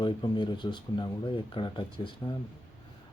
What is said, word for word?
వైపు మీరు చూసుకున్నా కూడా ఎక్కడ టచ్ చేసినా